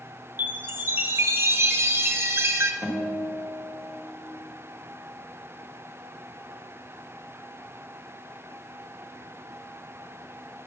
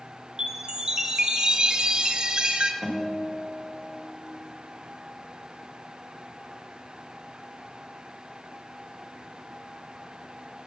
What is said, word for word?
(no speech)